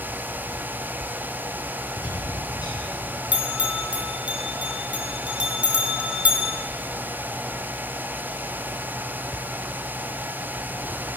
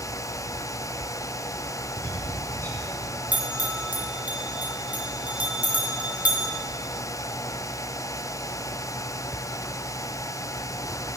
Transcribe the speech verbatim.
(no speech)